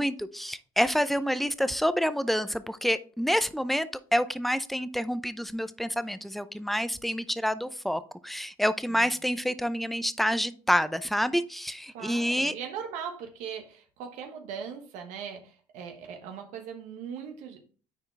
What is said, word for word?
muito é fazer uma lista sobre a mudança, porque nesse momento é o que mais tem interrompido os meus pensamentos, é o que mais tem me tirado o foco, é o que mais tem feito a minha mente estar agitada, sabe? Claro, e E é normal, porque qualquer mudança, né, é é é uma coisa muito